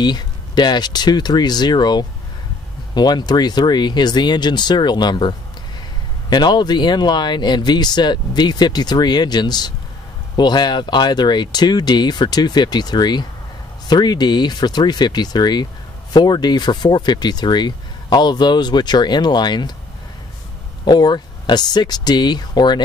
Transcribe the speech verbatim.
dash two three zero one three three is the engine serial number. And all of the inline and V fifty-three engines will have either a two D for two fifty-three, three D for three fifty-three, four D for four fifty-three, all of those which are inline, or a six D or an